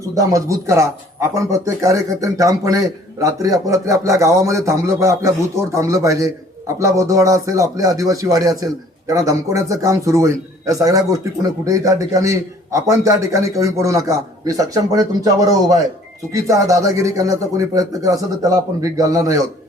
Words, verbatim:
सुद्धा मजबूत करा। आपण प्रत्येक कार्यकर्त्यांनी ठामपणे रात्री अपरात्री आपल्या गावामध्ये थांबलं पाहिजे, आपल्या बूथवर थांबलं पाहिजे। आपला बौद्धवाडा असेल, आपले आदिवासी वाडी असेल, त्यांना धमकवण्याचं काम सुरू होईल। या सगळ्या गोष्टी कुठे कुठेही त्या ठिकाणी आपण त्या ठिकाणी कमी पडू नका। मी सक्षमपणे तुमच्याबरोबर उभा आहे। चुकीचा दादागिरी करण्याचा कोणी प्रयत्न करत असेल तर त्याला आपण भीक घालणार नाही आहोत।